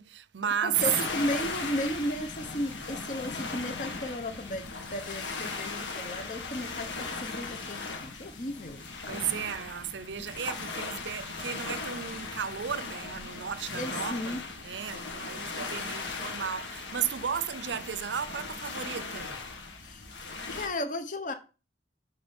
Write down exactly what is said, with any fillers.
Mas... Meio, meio, meio assim, esse lance de metade da Europa bebe cerveja, da outra metade da cerveja quente. É horrível. Pois é, a cerveja... É, porque, eles bebem, porque não é tão calor, né? No norte da Europa. Sim. É, eles bebem muito normal. Mas tu gosta de artesanal? Qual é a tua favorita? É, eu gosto de lá.